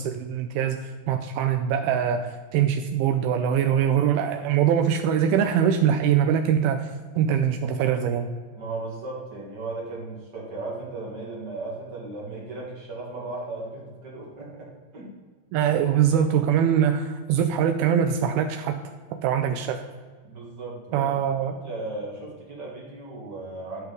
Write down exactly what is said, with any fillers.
الامتياز مطحنة بقى تمشي في بورد ولا غيره غيره غيره، لا الموضوع ما فيش فروق، اذا كان احنا مش ملاحقين ما بالك انت انت اللي مش متفرغ زينا. ما هو بالظبط يعني، هو ده كان ش- كان عارف انت لما ايه، لما عارف انت لما يجي لك الشغف مره واحده بعد كده تفقده. آه بالظبط، وكمان الظروف حواليك كمان ما تسمحلكش حتى حتى لو عندك الشغف. بالظبط. ف هو انا كنت آه، شفت كده فيديو آه، عن